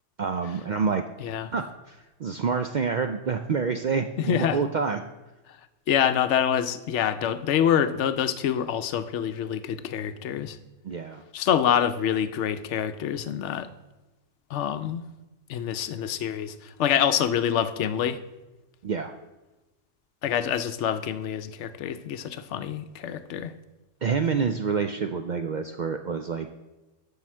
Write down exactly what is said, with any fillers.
Um, and I'm like, Yeah. huh, this is the smartest thing I heard Mary say the Yeah. whole time. Yeah, no, that was yeah, no, they were th those two were also really, really good characters. Yeah. Just a lot of really great characters in that um in this in the series. Like I also really love Gimli. Yeah. Like I, I just love Gimli as a character. I think he's such a funny character. Him and his relationship with Legolas, where it was like